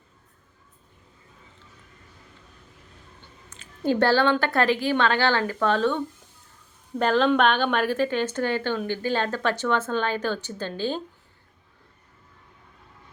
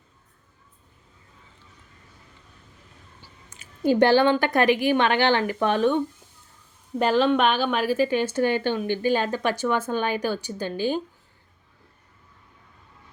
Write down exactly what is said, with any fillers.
ఈ బెల్లం అంతా కరిగి మరగాలండి పాలు. బెల్లం బాగా మరిగితే టేస్ట్గా అయితే ఉండిద్ది, లేకపోతే పచ్చివాసనలా అయితే వచ్చిద్దండి.